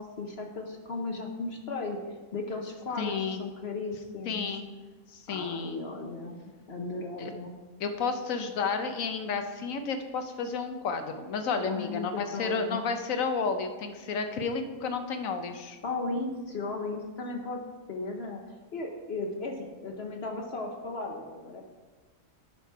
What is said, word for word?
salsicha, aqueles, como eu já te mostrei, daqueles quadros que são Sim, caríssimos. sim, Ai, sim. olha, adorava. Eu posso te ajudar e ainda assim até te posso fazer um quadro. Mas olha, Ai, amiga, não muito vai ser, não vai bem. ser a óleo, tem que ser acrílico porque eu não tenho óleos. Ao isso, ao isso também pode ser. Eu, eu, é assim, eu também estava só a falar.